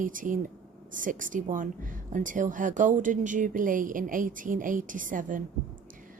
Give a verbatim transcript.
eighteen sixty-one until her Golden Jubilee in eighteen eighty-seven.